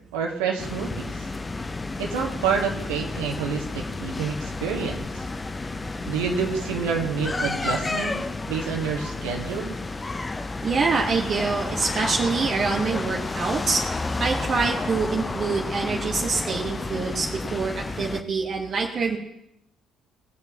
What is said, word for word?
or fresh smoothies. It's all part of creating a holistic eating experience. Do you do similar meal adjustments based on your schedule? Yeah, I do, especially around my workouts. I try to include energy sustaining foods before activity and lighter